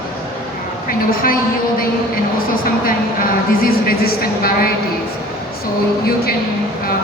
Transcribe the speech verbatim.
kind of high yielding and also sometimes uh, disease resistant varieties. So you can uh,